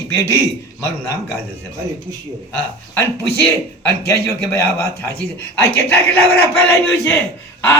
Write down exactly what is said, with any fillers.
પેઢી મારું નામ કાઢે છે. અરે પૂછ્યો. હા, અને પૂછી અને કહેજો કે ભાઈ આ વાત સાચી છે. આ કેટલા કેટલા વર્ષ પહેલાં છે આ